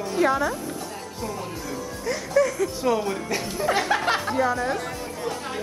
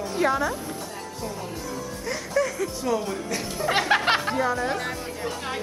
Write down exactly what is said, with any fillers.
Gianna? Gianna's?